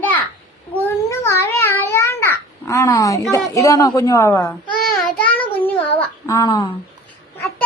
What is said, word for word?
ആണോ? ഇത് ഇതാണോ കുഞ്ഞുവാവ? ആണോ?